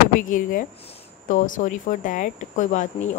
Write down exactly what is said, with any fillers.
पे भी गिर गए, तो सॉरी फॉर दैट, कोई बात नहीं।